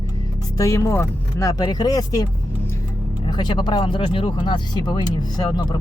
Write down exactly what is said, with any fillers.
стоїмо на перехресті. Хоча по правилам дорожнього руху нас всі повинні все одно пропустити.